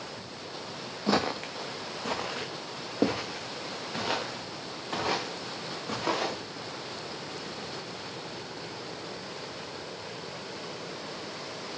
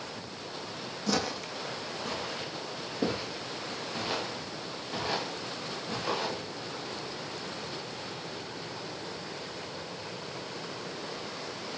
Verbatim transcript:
(no speech)